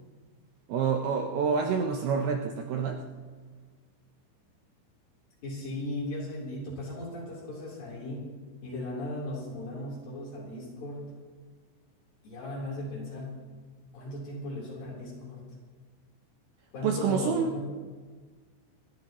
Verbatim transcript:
O, o, o hacíamos nuestros retos, ¿te acuerdas? Y sí, Dios bendito, pasamos tantas cosas ahí y de la nada nos mudamos todos a Discord y ahora me hace pensar, ¿cuánto tiempo le sobra a Discord? Pues como ¿Cuánto? Zoom.